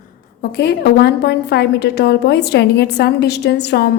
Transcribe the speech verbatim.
Okay, a one point five meter tall boy standing at some distance from